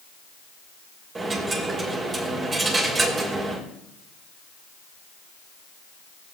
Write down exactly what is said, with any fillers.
(no speech)